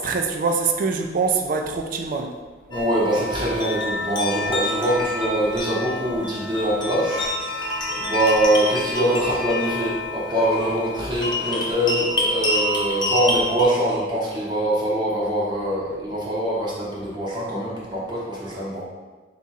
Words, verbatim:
treize, tu vois, c'est ce que je pense va être optimal. Ouais, bah c'est très bien. Bon, je pense souvent que tu as déjà beaucoup d'idées en place. Bah, qu'est-ce qu'il y a d'autre à planifier? À part le road trip, l'hôtel, euh, bon, les boissons, je pense qu'il va falloir avoir, euh, il va falloir rester un peu de boissons quand même pour un pote parce que c'est un bon.